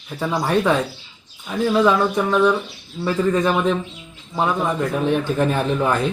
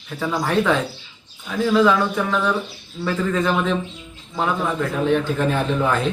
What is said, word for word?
हे त्यांना माहीत आहेत आणि न जाणव त्यांना जर मैत्री त्याच्यामध्ये मनातून भेटायला या ठिकाणी आलेलो आहे.